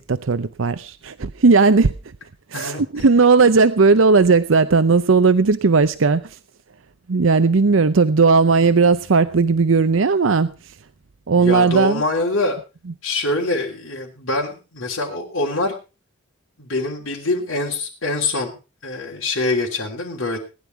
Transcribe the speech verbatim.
diktatörlük var. Yani ne olacak, böyle olacak zaten. Nasıl olabilir ki başka? Yani bilmiyorum, tabii Doğu Almanya biraz farklı gibi görünüyor ama Ya Doğu onlardan Almanya'da şöyle e, ben mesela o- onlar benim bildiğim en en son e, şeye geçen değil mi böyle